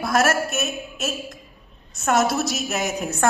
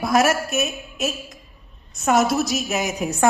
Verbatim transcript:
भारत के एक साधु जी गए थे।